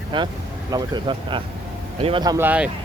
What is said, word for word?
ฮะเรามาถือเถอะอ่ะอันนี้มาทำอะไร